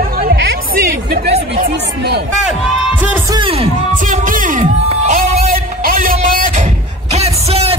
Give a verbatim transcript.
See, the place will be too small. Team C, Team D. All right, on your mark, get set.